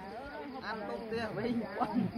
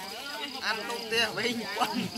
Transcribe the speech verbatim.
ăn tôm tia với hình quần